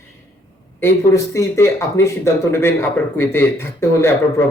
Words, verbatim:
এই পরিস্থিতিতে আপনি সিদ্ধান্ত নেবেন আপনার কুয়েতে থাকতে হলে আপনার